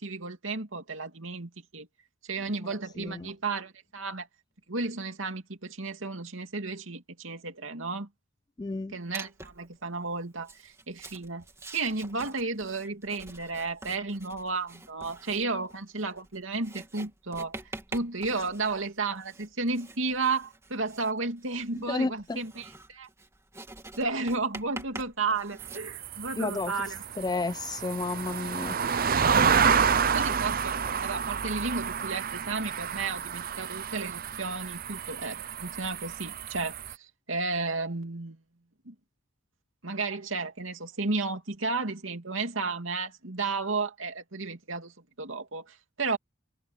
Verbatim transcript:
attivi col tempo te la dimentichi. Cioè io ogni volta sì. prima di fare un esame, perché quelli sono esami tipo cinese uno, cinese due C- e cinese tre, no? Mm. Che non è un esame che fa una volta e fine. Quindi ogni volta che io dovevo riprendere per il nuovo anno, cioè io cancellavo completamente tutto, tutto. Io davo l'esame alla sessione estiva, poi passava quel tempo di qualche mese, zero, vuoto totale. Vuoto Madonna, che stress, mamma mia. Quindi posso, a parte le lingue, tutti gli altri esami, per me ho dimenticato tutte le nozioni, tutto, eh, funziona così, cioè ehm, magari c'era, che ne so, semiotica, ad esempio, un esame, davo e, e poi dimenticato subito dopo, però